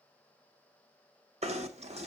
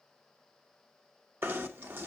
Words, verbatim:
(no speech)